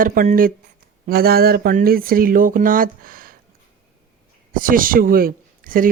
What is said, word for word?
पंडित गदाधर पंडित श्री लोकनाथ शिष्य हुए। श्री